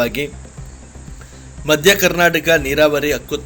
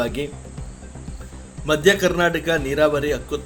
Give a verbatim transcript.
ಹಾಗೆ ಮಧ್ಯ ಕರ್ನಾಟಕ ನೀರಾವರಿ ಹಕ್ಕು